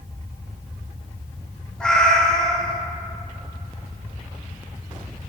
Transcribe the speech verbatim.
(no speech)